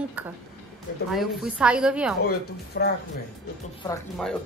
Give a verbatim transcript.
Nunca. Eu Aí eu fui sair do avião. Oh, eu tô fraco, velho. Eu tô fraco demais. Eu